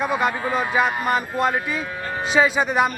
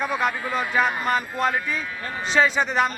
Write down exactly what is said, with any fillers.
গাবিগুলোর জাতমান কোয়ালিটি সেই সাথে দাম